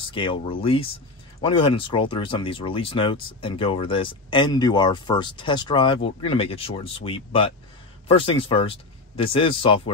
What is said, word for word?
scale release. I want to go ahead and scroll through some of these release notes and go over this and do our first test drive. We're going to make it short and sweet, but first things first, this is software